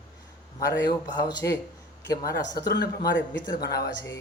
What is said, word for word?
મારો એવો ભાવ છે કે મારા શત્રુને પણ મારે મિત્ર બનાવવા છે.